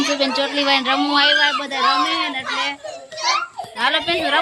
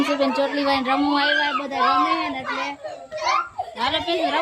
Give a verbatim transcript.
બેન ચોટલી વાળીને રમવા આવ્યા બધા રમે એટલે હાલો પેલું